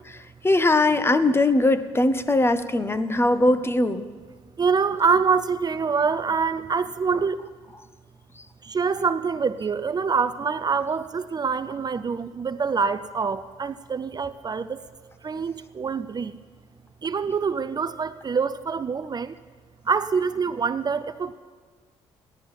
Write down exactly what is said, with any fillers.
Hey, hi, I'm doing good. Thanks for asking. And how about you? You know, I'm also doing well, and I just want to share something with you. You know, last night I was just lying in my room with the lights off, and suddenly I felt this strange cold breeze. Even though the windows were closed for a moment, I seriously wondered if a